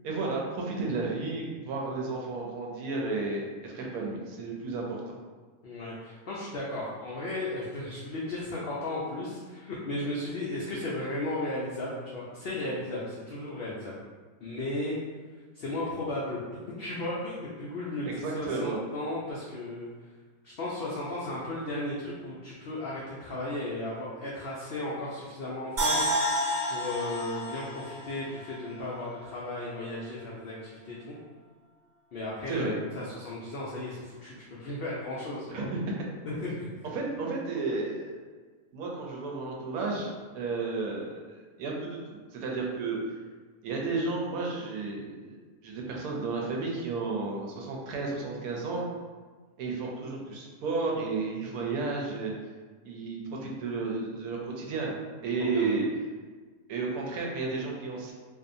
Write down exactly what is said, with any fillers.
Et voilà, profiter de la vie, voir les enfants grandir et être épanoui, c'est le plus important. Ouais. Non, je suis d'accord. En vrai, je, je voulais te dire cinquante ans en plus, mais je me suis dit, est-ce que c'est vraiment réalisable, tu vois? C'est réalisable, c'est toujours réalisable. Mais c'est moins probable, tu vois? Du coup, je me dis Exactement. soixante ans parce que je pense soixante ans, c'est un peu le dernier truc où tu peux arrêter de travailler et avoir, être assez encore suffisamment en forme pour euh, bien profiter du fait de ne pas avoir de travail, voyager, faire des activités et tout. Mais C'est après, vrai. t'as soixante-dix ans, ça y est, c'est foutu, tu peux plus faire grand-chose, quoi. En fait, en fait, euh, moi, quand je vois mon entourage, euh, il y a un peu de tout. C'est-à-dire que il y a des gens, moi, j'ai, j'ai des personnes dans la famille qui ont soixante-treize, soixante-quinze ans et ils font toujours du sport et ils voyagent, euh, ils profitent de leur, de leur quotidien. Trop bien. Et, et au contraire, il y a des gens qui ont